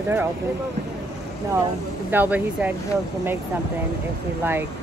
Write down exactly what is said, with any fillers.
They're open. No, no, but he said he'll make something if we like